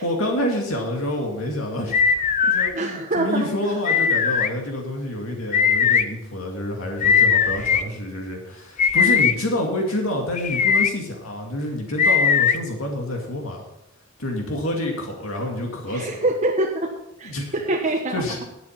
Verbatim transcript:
我刚开始想的时候，我没想到，这么一说的话，就感觉好像这个东西有一点有一点离谱的，就是还是说最好不要尝试，就是不是你知道归知道，但是你不能细想，就是你真到了那种生死关头再说嘛，就是你不喝这一口，然后你就渴死了，就就是。